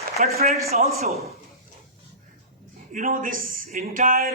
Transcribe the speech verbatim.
But friends, also, you know, this entire